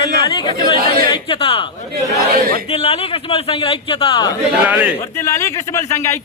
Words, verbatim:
customer సంఘ ఐక్యత వర్ధిల్లాలి కస్టమర్ సంఘ ఐక్యత వర్ధిల్లాలి కస్టమర్ సంఘ